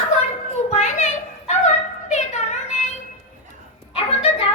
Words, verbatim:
এখন উপায় নেই, এখন বেতনও নেই, এখন তো